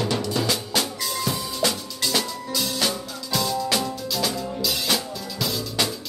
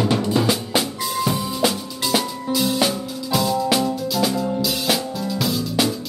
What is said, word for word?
(no speech)